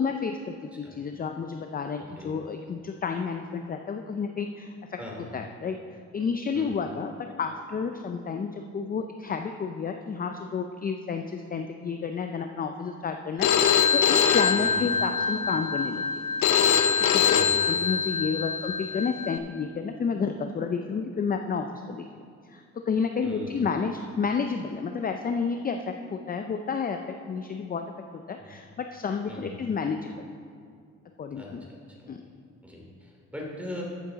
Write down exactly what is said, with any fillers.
मैं फेस करती थी ये अच्छा। चीज़ें जो आप मुझे बता रहे हैं कि ओके। जो एक जो टाइम मैनेजमेंट रहता है वो कहीं न कहीं अफ़ेक्ट हाँ, हाँ। होता है, राइट? इनिशियली हुँ, हुआ था बट आफ्टर सम टाइम जब वो वो एक हैबिट हो गया कि हाँ, सुबह उठ के इस टाइम से इस टाइम तक ये करना है, देन अपना ऑफ़िस स्टार्ट करना है, तो एक प्लानर के हुँ। हिसाब से मैं काम करने लग गई। कि ठीक है, इस टाइम पे मुझे ये वर्क कंप्लीट करना है, इस टाइम पे ये करना है, फिर मैं घर का थोड़ा देख लूँगी, फिर मैं अपना ऑफ़िस का देख लूँगी। तो कहीं न कहीं वो चीज़ हुँ, मैनेज मैनेजेबल है, मतलब ऐसा नहीं है कि अफ़ेक्ट होता है, होता है अफ़ेक्ट इनिशियली बहुत अफ़ेक्ट होता है, हुँ, but somewhere hmm. It is manageable according to me. अच्छा, अच्छा, हुँ। ओके। Ji, but